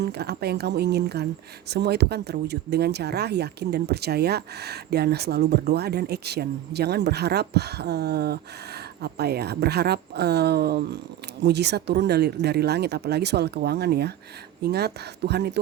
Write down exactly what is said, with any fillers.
apa yang kamu inginkan. Semua itu kan terwujud dengan cara yakin dan percaya, dan selalu berdoa dan action. Jangan berharap uh, apa ya berharap uh, mujizat turun dari dari langit, apalagi soal keuangan ya. Ingat, Tuhan itu